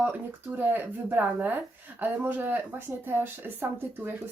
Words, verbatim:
niektóre wybrane, ale może właśnie też sam tytuł jakoś